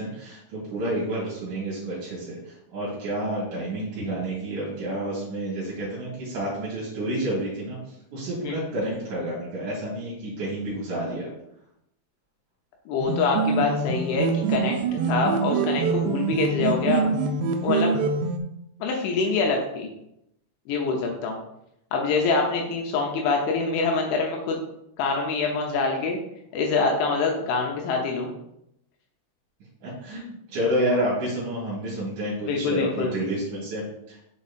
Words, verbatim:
तो पूरा एक बार सुनेंगे इसको अच्छे से। और क्या टाइमिंग थी गाने की, और क्या उसमें जैसे कहते हैं ना कि साथ में जो स्टोरी चल रही थी ना, उससे पूरा कनेक्ट था गाने का, ऐसा नहीं है कि कहीं भी घुसा दिया। वो तो आपकी बात सही है कि कनेक्ट था, और उस कनेक्ट को भूल भी कैसे जाओगे आप। वो मतलब मतलब फीलिंग ही अलग थी, ये बोल सकता हूँ। अब जैसे आपने इतनी सॉन्ग की बात करी, मेरा मन करे मैं खुद कानों में ईयरफोन्स डाल के इस रात का मजा गानों के साथ ही लूं। चलो यार, आप भी सुनो, हम भी सुनते हैं कुछ बिल्कुल अपनी बिल्कुल। प्लेलिस्ट में से।